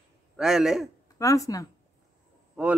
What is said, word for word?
రాయాలి రాసిన